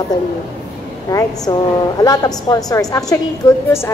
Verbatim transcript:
W. Right? So, a lot of sponsors. Actually, good news,